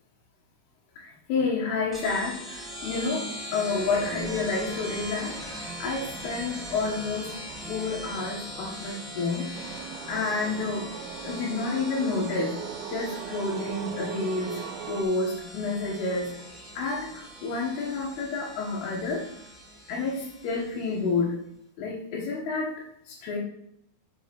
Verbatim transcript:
Hey, hi Sam. You know uh, what I realized today that I spent almost four hours on my phone and uh, did not even notice. Just scrolling reels, posts, messages, and one thing after the uh, other, and I still feel bored. Like, isn't that strange?